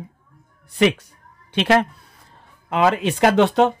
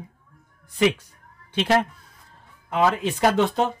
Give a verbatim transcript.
Six, ठीक है। और इसका दोस्तों